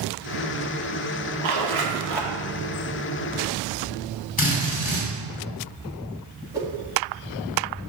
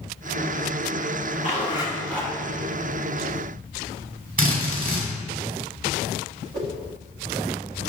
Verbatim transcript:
(no speech)